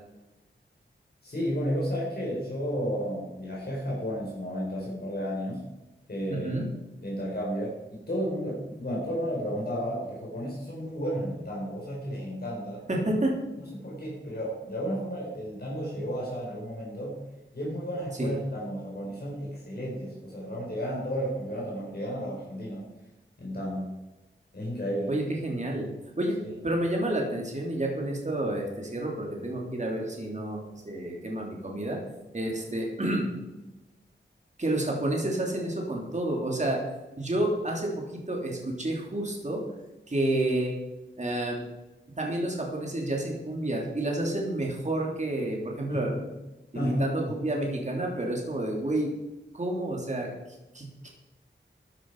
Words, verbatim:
Sí, bueno, y vos sabés que yo viajé a Japón en su momento, hace un par de años, eh, Ujú. de intercambio, y todo el mundo, bueno, todo el mundo me preguntaba, los japoneses son muy buenos en el tango, vos sabés que les encanta, no sé por qué, pero de alguna forma el tango llegó allá en algún momento, y hay muy buenas escuelas de Sí, tango en Japón, y son excelentes, o sea, realmente ganan todos los campeonatos, ¿no? Le ganan a los argentinos en tango, es increíble. oye, qué genial. Oye, Sí. pero me llama la atención y ya con esto este, cierro porque tengo que ir a ver si no se quema mi comida. Este, que los japoneses hacen eso con todo. O sea, yo hace poquito escuché justo que eh, también los japoneses ya hacen cumbias y las hacen mejor que, por ejemplo, Ah, imitando cumbia mexicana, pero es como de, güey, ¿cómo? O sea, ¿qué, qué-